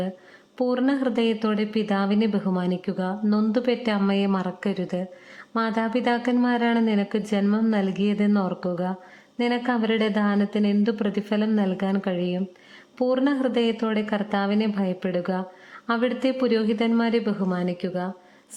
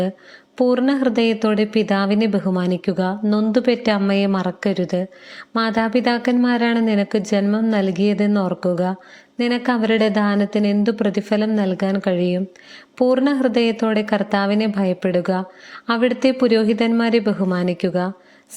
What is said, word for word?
പൂർണ്ണ ഹൃദയത്തോടെ പിതാവിനെ ബഹുമാനിക്കുക. നൊന്തുപെറ്റ അമ്മയെ മറക്കരുത്. മാതാപിതാക്കന്മാരാണ് നിനക്ക് ജന്മം നൽകിയതെന്ന് ഓർക്കുക. നിനക്ക് അവരുടെ ദാനത്തിന് എന്തു പ്രതിഫലം നൽകാൻ കഴിയും? പൂർണ്ണ ഹൃദയത്തോടെ കർത്താവിനെ ഭയപ്പെടുക. അവിടുത്തെ പുരോഹിതന്മാരെ ബഹുമാനിക്കുക.